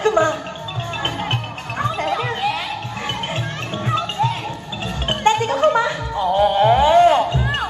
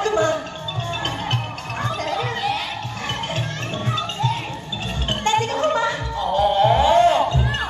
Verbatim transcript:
แต่สิก็เข้ามาอ๋อ